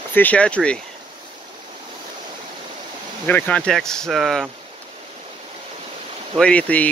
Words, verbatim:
fish hatchery. I'm gonna contact uh, the lady at the